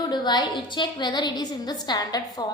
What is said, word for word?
divide, you check whether it is in the standard form.